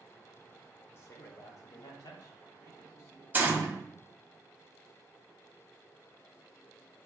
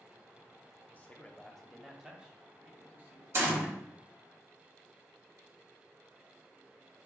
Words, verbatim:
Cigarette butts, didn't that touch?